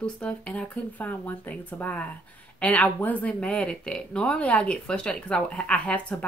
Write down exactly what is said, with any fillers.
through stuff and I couldn't find one thing to buy. And I wasn't mad at that. Normally I get frustrated because I, I have to buy